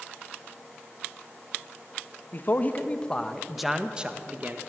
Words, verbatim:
Before he could reply, Johnny Chuck began